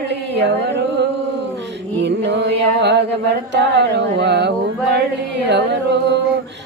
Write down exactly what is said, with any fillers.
ಹುಬ್ಬಳ್ಳಿಯವರು ಇನ್ನು ಯಾವಾಗ ಬರ್ತಾರವ್ವ ಹುಬ್ಬಳ್ಳಿಯವರು